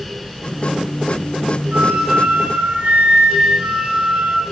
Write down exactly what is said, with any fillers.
(no speech)